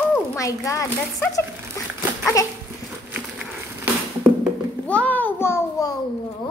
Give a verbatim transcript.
Oh my god, that's such a... Okay. Whoa, whoa, whoa, whoa.